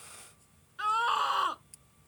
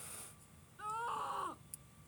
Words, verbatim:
(no speech)